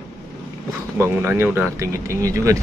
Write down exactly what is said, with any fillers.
Uh, bangunannya udah tinggi-tinggi juga di